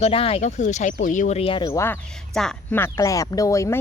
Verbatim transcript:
ก็ได้ก็คือใช้ปุ๋ยยูเรียหรือว่าจะหมักแกลบโดยไม่